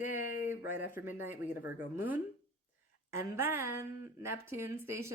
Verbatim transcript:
day, right after midnight, we get a Virgo moon. And then Neptune stations